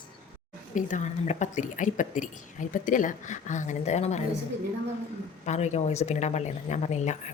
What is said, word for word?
ഇതാണ് നമ്മുടെ പത്തിരി, അരിപ്പത്തിരി. അരിപ്പത്തിരി അല്ല, അങ്ങനെ എന്താണ് പറയുന്നത്? പാറ വയ്ക്കാൻ വോയിസ് പിന്നിടാൻ പാടില്ലെന്ന് ഞാൻ പറഞ്ഞില്ല.